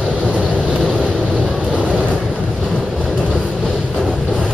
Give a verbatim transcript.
(no speech)